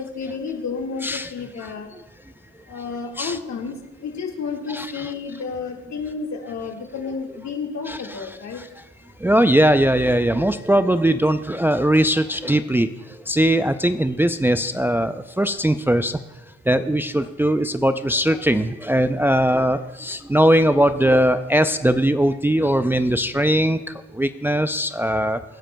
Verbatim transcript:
Really don't want to see the uh, outcomes. We just want to see the things uh, becoming being talked about, right? Oh, yeah, yeah, yeah, yeah. Most probably don't uh, research deeply. See, I think in business, uh, first thing first that we should do is about researching and uh, knowing about the S W O T or mean the strength, weakness, uh,